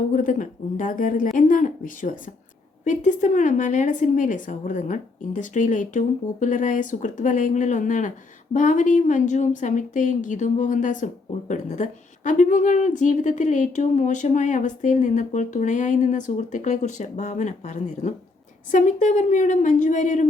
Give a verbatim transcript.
സൗഹൃദങ്ങൾ ഉണ്ടാകാറില്ല എന്നാണ് വിശ്വാസം. വ്യത്യസ്തമാണ് മലയാള സിനിമയിലെ സൗഹൃദങ്ങൾ. ഇൻഡസ്ട്രിയിൽ ഏറ്റവും പോപ്പുലറായ സുഹൃത്ത് വലയങ്ങളിൽ ഒന്നാണ് ഭാവനയും മഞ്ജുവും സംയുക്തയും ഗീതും മോഹൻദാസും ഉൾപ്പെടുന്നത്. അഭിമുഖങ്ങൾ ജീവിതത്തിൽ ഏറ്റവും മോശമായ അവസ്ഥയിൽ നിന്നപ്പോൾ തുണയായി നിന്ന സുഹൃത്തുക്കളെ കുറിച്ച് ഭാവന പറഞ്ഞിരുന്നു. സംയുക്ത വർമ്മയോടും മഞ്ജു വാര്യരും